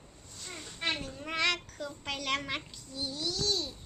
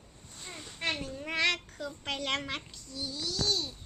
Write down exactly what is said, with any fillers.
อันหนึ่งนะคือไปแล้วมาที